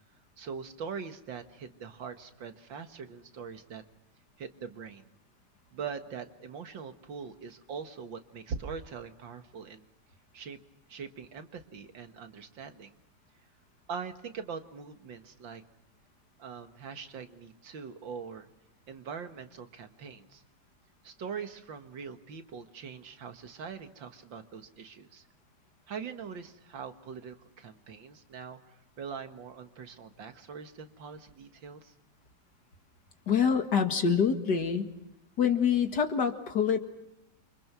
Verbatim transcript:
So stories that hit the heart spread faster than stories that hit the brain. But that emotional pull is also what makes storytelling powerful in shape, shaping empathy and understanding. I think about movements like um, hashtag Me Too or environmental campaigns. Stories from real people change how society talks about those issues. Have you noticed how political campaigns now rely more on personal backstories than policy details? Well, absolutely. When we talk about polit-